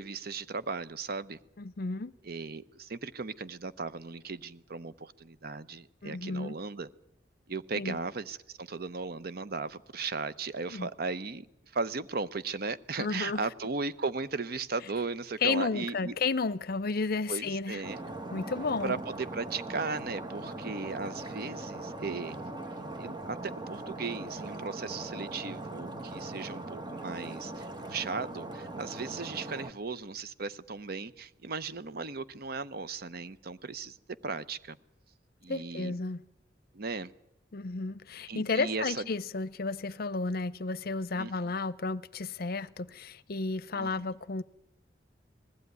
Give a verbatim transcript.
entrevistas de trabalho, sabe? Uhum. E sempre que eu me candidatava no LinkedIn para uma oportunidade uhum. aqui na Holanda, eu pegava Sim. a descrição toda na Holanda e mandava para o chat. Aí, eu fa- aí fazia o prompt, né? Uhum. Atue como entrevistador e não sei o que Quem lá. E, nunca? e, Quem nunca? Vou dizer pois assim, né? é, Muito para bom. poder praticar, né? Porque às vezes, é, eu- até no português, em um processo seletivo que seja um pouco mais puxado, às vezes a gente fica nervoso, não se expressa tão bem. Imagina numa língua que não é a nossa, né? Então precisa ter prática. E, Certeza. né? Uhum. E, e essa. Interessante isso que você falou, né? Que você usava Uhum, lá o prompt certo e falava uhum, com